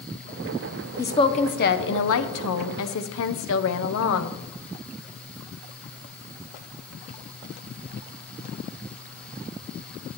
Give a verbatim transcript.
He spoke instead in a light tone as his pen still ran along.